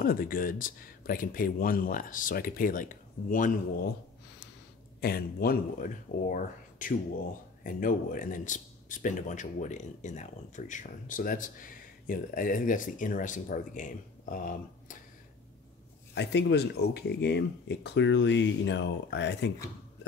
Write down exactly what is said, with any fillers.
one of the goods, but I can pay one less. So I could pay like one wool and one wood, or two wool and no wood, and then spend a bunch of wood in, in that one for each turn. So that's, you know, I, I think that's the interesting part of the game. Um, I think it was an okay game. It clearly, you know, I, I think